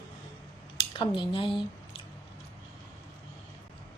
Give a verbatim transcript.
คำใหญ่ๆ